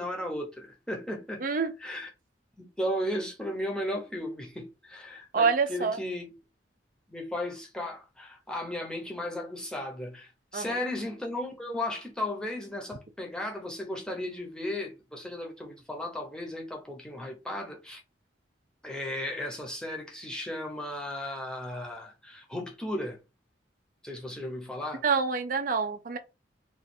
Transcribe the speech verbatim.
era outra. Hum. Então esse para mim é o melhor filme. Olha Aquele só. que me faz ficar a minha mente mais aguçada. Aham. Séries, então, eu acho que talvez nessa pegada você gostaria de ver, você já deve ter ouvido falar, talvez, aí tá um pouquinho hypada, é, essa série que se chama Ruptura. Não sei se você já ouviu falar. Não, ainda não. Como é?